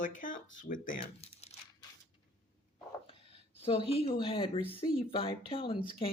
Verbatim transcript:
accounts with them. So he who had received five talents came